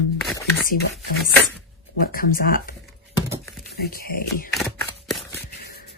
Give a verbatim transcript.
Let's see what else, what comes up. Okay.